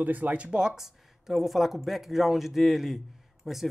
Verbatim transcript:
desse Lightbox. Então eu vou falar que o background dele vai ser